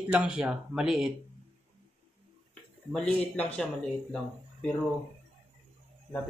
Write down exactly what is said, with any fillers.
lang siya, maliit. Maliit lang siya, maliit lang. Pero lapit